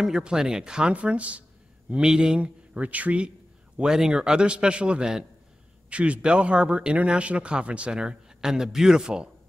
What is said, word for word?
you're planning a conference, meeting, retreat, wedding, or other special event, choose Belle Harbor International Conference Center and the beautiful